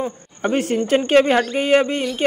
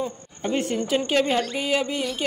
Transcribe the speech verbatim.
अभी सिंचन की अभी हट गई है, अभी इनके